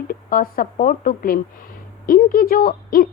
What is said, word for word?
a support to claim. इनकी जो इन